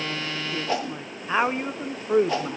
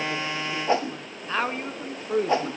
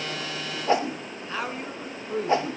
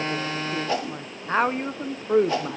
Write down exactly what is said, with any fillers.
How you can prove my